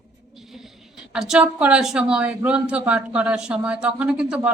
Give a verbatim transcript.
আর জপ করার সময়, গ্রন্থ পাঠ করার সময় তখনও কিন্তু